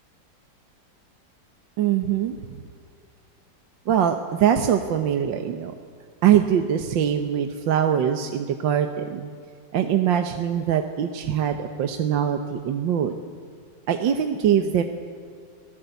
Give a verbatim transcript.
Mm-hmm. Well, that's so familiar, you know. I do the same with flowers in the garden and imagining that each had a personality and mood. I even gave them